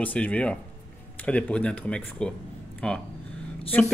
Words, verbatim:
Vocês verem, ó. Cadê por dentro como é que ficou? Ó. Super